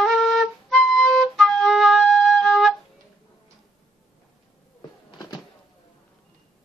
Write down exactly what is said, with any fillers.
(no speech)